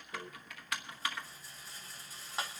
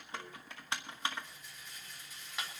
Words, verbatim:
(no speech)